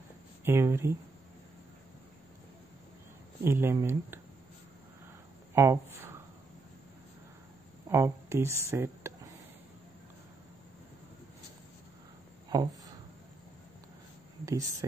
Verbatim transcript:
every element of of this set of this set